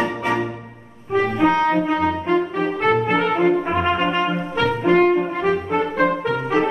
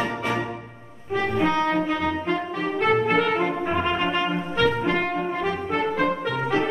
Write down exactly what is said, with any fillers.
(no speech)